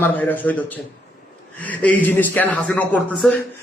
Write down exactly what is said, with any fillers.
আমার ভাইরা শহীদ হচ্ছেন। এই জিনিস কেন হাসিনা করতেছে?